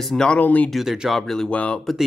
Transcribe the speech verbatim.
not only do their job really well, but they